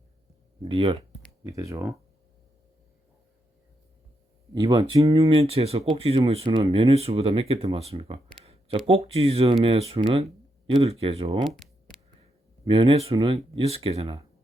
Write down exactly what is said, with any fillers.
리얼이 되죠. 이 번 직육면체에서 꼭지점의 수는 면의 수보다 몇 개 더 많습니까? 자, 꼭지점의 수는 여덟 개죠. 면의 수는 여섯 개잖아.